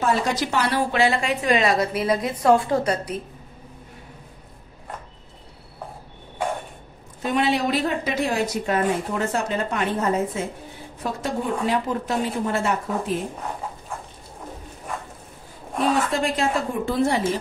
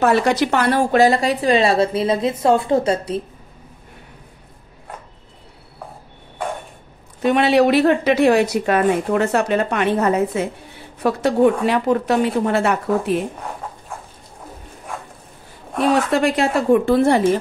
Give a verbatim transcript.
पालकाची पानं उकडायला काहीच वेळ लागत नाही, लगेच सॉफ्ट होतात ती. तुम्ही म्हणाल एवढी घट्ट ठेवायची का? नाही, थोडंसं आपल्याला पाणी घालायचंय, फक्त घोटण्यापुरतं मी तुम्हाला दाखवतेय. ही मस्तपैकी आता घोटून झाली आहे.